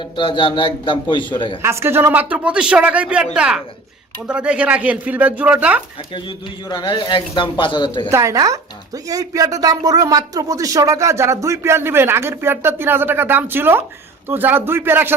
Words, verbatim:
এটা জান একদম পঁচিশশো টাকা আজকের জন্য মাত্র পঁচিশশো টাকায় বিয়ারটা বন্ধুরা দেখে রাখেন ফিলব্যাক জোড়াটা কেজি দুই জোড়া নেয় একদম পাঁচ হাজার টাকা তাই না তো এই পেয়ারটার দাম পড়বে মাত্র পঁচিশশো টাকা যারা দুই পেয়ার নেবেন আগের পেয়ারটা তিন হাজার টাকা দাম ছিল তো যারা দুই পেয়ার